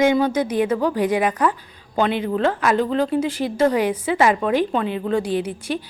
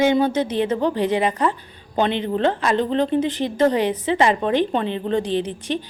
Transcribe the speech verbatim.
এর মধ্যে দিয়ে দেবো ভেজে রাখা পনিরগুলো। আলুগুলো কিন্তু সিদ্ধ হয়ে এসছে, তারপরেই পনিরগুলো দিয়ে দিচ্ছি।